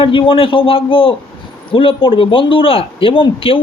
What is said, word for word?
জীবনে সৌভাগ্য খুলে পড়বে বন্ধুরা, এবং কেউ